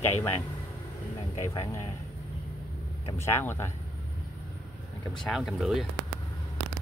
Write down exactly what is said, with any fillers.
cây mà đang cây khoảng trăm sáu mươi thôi, trăm sáu trăm rưỡi.